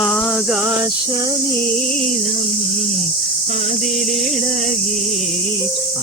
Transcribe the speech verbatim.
ആകാശനീലം അതിലിടകി